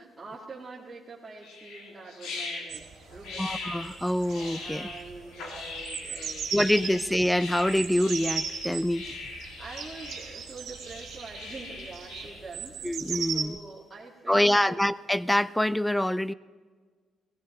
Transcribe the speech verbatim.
After my breakup, I assumed that was my roommate. Oh, okay. And uh, What did they say and how did you react? Tell me. I was so depressed, so I didn't react to them. Mm. So I Oh, felt yeah. That at that point you were already.